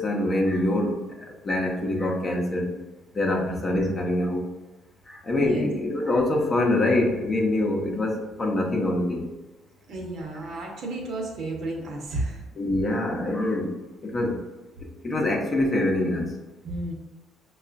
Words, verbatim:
And when your plan actually got cancelled, thereafter Sun is coming out. I mean, Yes. it, it was also fun, right? We knew it was for nothing only. Uh, Yeah, actually, it was favoring us. Yeah, I mean, it was it, it was actually favoring us. Mm.